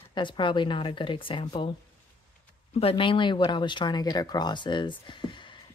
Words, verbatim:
that's probably not a good example. But mainly what I was trying to get across is